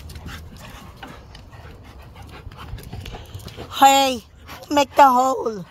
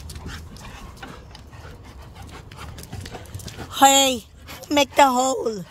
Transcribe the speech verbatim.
Hey, make the hole.